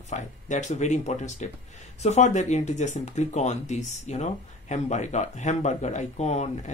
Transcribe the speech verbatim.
five. That's a very important step. So for that, you need to just click on this, you know, hamburger hamburger icon,